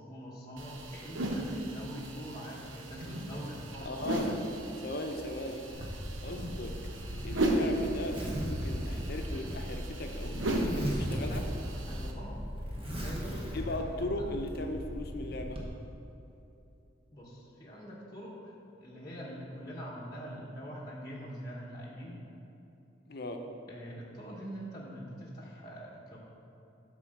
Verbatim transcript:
ثواني ثواني اصبر. في حاجه كده تحتاج ويبقى حرفتك او تشتغلها. ايه بقى الطرق اللي تعمل فلوس من اللعبه؟ بص، في عندك طرق اللي هي اللي كلنا عملناها، اللي هو احنا جيمرز يعني اللاعبين. اه. آه، الطرق دي ان انت ب- بتفتح